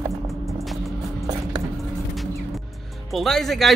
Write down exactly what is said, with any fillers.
Well, that is it, guys.